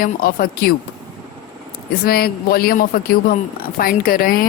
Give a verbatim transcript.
Volume of a cube, इसमें volume of a cube हम find कर रहे हैं।